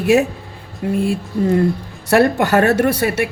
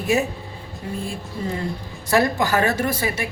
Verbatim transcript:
ಹೀಗೆ ಸ್ವಲ್ಪ ಹರಿದ್ರೂ ಸಹಿತ